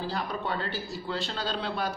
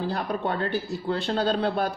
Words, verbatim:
यहाँ पर quadratic equation अगर मैं बात